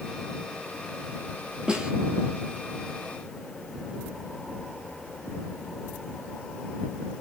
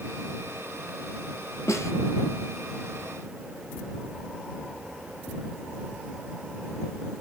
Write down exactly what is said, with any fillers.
(no speech)